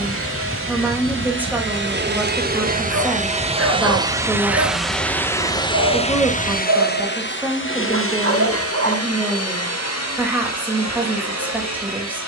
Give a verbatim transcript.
Her mind had been struggling with what the Count had said about the letter. It grew upon her that her friend had been very and humiliated, perhaps in the presence of spectators.